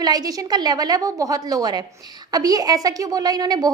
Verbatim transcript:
Civilisation का level है वो बहुत लोअर है। अब ये ऐसा क्यों बोला इन्होंने?